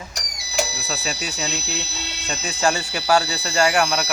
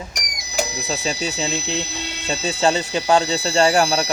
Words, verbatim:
दो सौ सैंतीस यानी कि सैंतीस चालीस के पार जैसे जाएगा हमारा